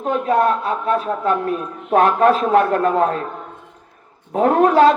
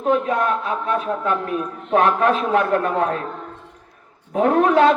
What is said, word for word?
तो ज्या आकाशात आम्ही तो आकाश मार्ग नवा आहे भरू लाग